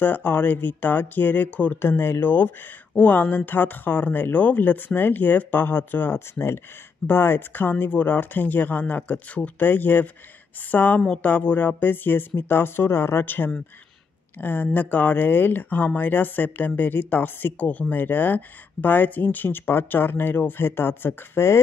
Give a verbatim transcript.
արևի տակ երեք օր դնելով ու անընդհատ խառնելով լցնել և պահածոյացնել, բայց քանի որ արդեն եղանակը ցուրտ է և սա մոտավորապես ես մի տասը օր առաջ եմ նկարել համարյա սեպտեմբերի տասի կողմերը, բայց ինչ-ինչ պատճառներով հետաձգվեց,